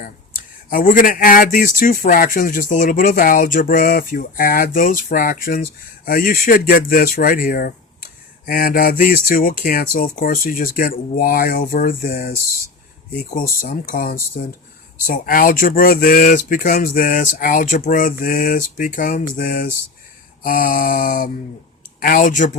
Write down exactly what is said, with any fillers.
Uh, we're going to add these two fractions, just a little bit of algebra. If you add those fractions, uh, you should get this right here. And uh, these two will cancel. Of course, you just get y over this equals some constant. So algebra, this becomes this. Algebra, this becomes this. Um, algebra.